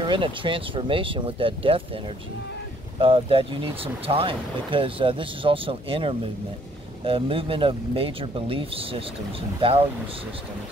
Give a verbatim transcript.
You're in a transformation with that death energy uh, that you need some time, because uh, this is also inner movement, uh, movement of major belief systems and value systems.